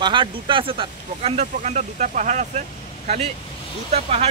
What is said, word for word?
পাহাৰ দুটা আছে তাত প্ৰকাণ্ড প্ৰকাণ্ড দুটা পাহাৰ আছে খালি দুটা পাহাৰ